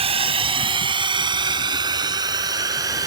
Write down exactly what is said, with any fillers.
(no speech)